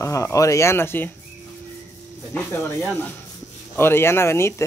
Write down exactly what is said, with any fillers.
Ajá, Orellana, sí. Benítez Orellana. Orellana Benítez.